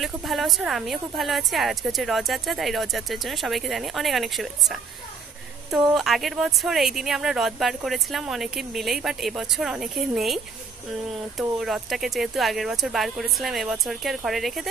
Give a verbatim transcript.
খুব ভালো আছো আর আমিও খুব ভালো আছি। আর আজকে হচ্ছে রথযাত্রা, তাই রথযাত্রার জন্য সবাইকে জানি অনেক অনেক শুভেচ্ছা। তো আগের বছর এই দিনে আমরা রথ বার করেছিলাম অনেকে মিলেই, বাট এবছর অনেকে নেই। তো রথটাকে যেহেতু আগের বছর বার করেছিলাম এবছরকে আর ঘরে রেখে